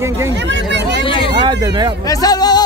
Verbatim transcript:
¿Quién, quién? ¡Ah, del medio!